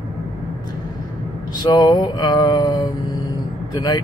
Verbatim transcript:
So um, the night